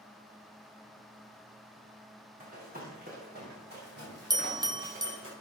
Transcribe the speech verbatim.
(no speech)